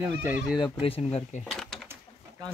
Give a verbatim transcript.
बचाई थी ऑपरेशन करके।